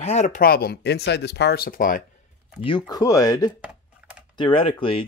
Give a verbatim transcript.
had a problem inside this power supply, you could theoretically